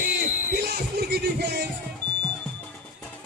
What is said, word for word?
बिलासपुर की डिफेंस